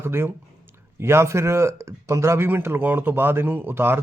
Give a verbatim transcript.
ਸਕਦੇ ਹੋ, ਜਾਂ ਫਿਰ ਪੰद्रह बीस मिनट लगाउਣ ਤੋਂ ਬਾਅਦ ਇਹਨੂੰ ਉਤਾਰ